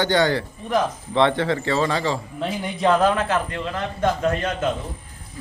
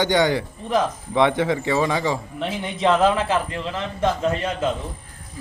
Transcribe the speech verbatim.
ਜਾਏ ਪੂਰਾ ਬਾਅਦ ਚ ਫਿਰ ਕਿਉਂ ਨਾ ਕਹੋ ਨਹੀਂ ਨਹੀਂ ਜ਼ਿਆਦਾ ਨਾ ਕਰ ਦਿਓ ਨਾ ਦਸ ਦਸ ਹਜ਼ਾਰ ਦਾ ਦੋ